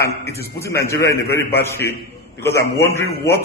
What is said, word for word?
and it is putting Nigeria in a very bad shape, because I'm wondering what